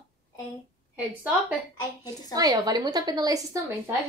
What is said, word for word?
É. Headstopper? É, Headstopper. Aí, ó, vale muito a pena ler esses também, tá?